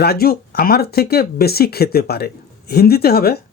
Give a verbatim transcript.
রাজু আমার থেকে বেশি খেতে পারে। হিন্দিতে হবে